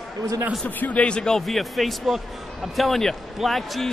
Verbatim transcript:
It was announced a few days ago via Facebook. I'm telling you, Black G